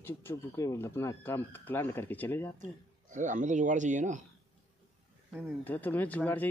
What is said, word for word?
चुप चुप के अपना काम प्लान करके चले जाते हैं। हमें तो जुगाड़ चाहिए ना। नहीं नहीं तो तुम्हें जुगाड़ चाहिए।